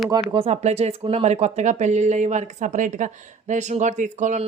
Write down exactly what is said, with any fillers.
ration card కోసం apply చేసుకున్నా, మరి కొత్తగా పెళ్ళిళ్ళు అయ్యి వారికి సపరేట్గా రేషన్ కార్డు తీసుకోవాలన్నా